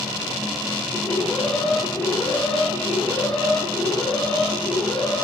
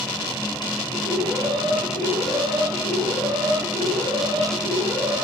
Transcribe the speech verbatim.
(no speech)